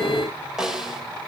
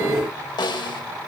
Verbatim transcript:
(no speech)